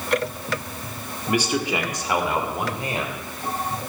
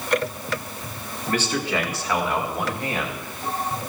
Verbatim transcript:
Mister Jenks held out one hand.